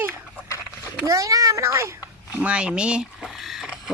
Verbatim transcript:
เงยหน้ามาหน่อยไม่มี